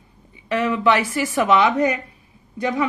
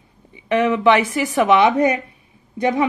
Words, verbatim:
बाइसे सवाब है। जब हम